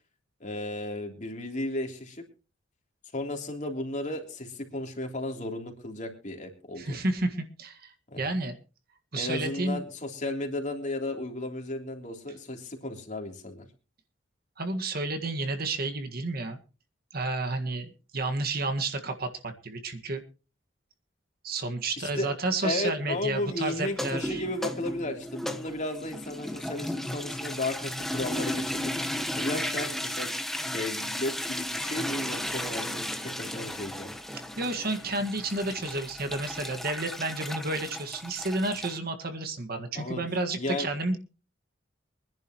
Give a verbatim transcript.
Ee, birbiriyle eşleşip sonrasında bunları sesli konuşmaya falan zorunlu kılacak bir app olacak. Hani Yani bu en azından söylediğin sosyal medyadan da ya da uygulama üzerinden de olsa sesli konuşsun abi insanlar. abi bu söylediğin yine de şey gibi değil mi ya? Ee, hani yanlışı yanlışla kapatmak gibi. Çünkü sonuçta İşte zaten sosyal evet ama medya bu bu tarz mihenk taşı app'ler. gibi bakılabilir. İşte bununla biraz da insanların dışarı konusunda daha çok planlara geçebilir. Gerçekten mesela e, web gibi bir şey mi yoksa herhangi bir şey çözeceğim. Yok, şu an kendi içinde de çözebilirsin ya da mesela devlet bence bunu böyle çözsün. İstediğin her çözümü atabilirsin bana. Çünkü ben Ama birazcık da yani kendim